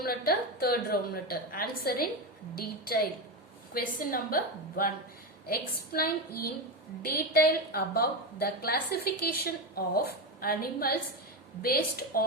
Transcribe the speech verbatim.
letter, third round letter. Answer in detail. Question number one. Explain in detail about the classification of animals based on